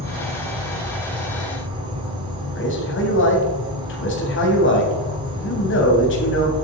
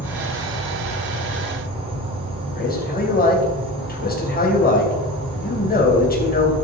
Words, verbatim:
Raise it how you like, twist it how you like. You know that you know